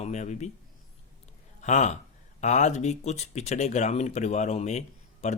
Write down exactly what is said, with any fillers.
में अभी भी। हाँ, आज भी कुछ पिछड़े ग्रामीण परिवारों में